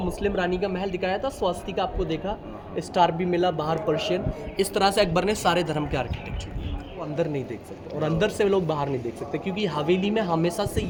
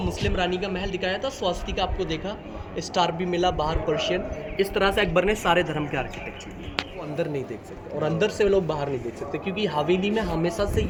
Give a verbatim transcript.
मुस्लिम रानी का महल दिखाया था, स्वास्तिका आपको देखा, स्टार भी मिला बाहर पर्शियन। इस तरह से अकबर ने सारे धर्म के आर्किटेक्चर अंदर नहीं देख सकते और अंदर से लोग बाहर नहीं देख सकते, क्योंकि हवेली में हमेशा से